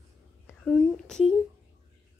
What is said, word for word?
Donkey.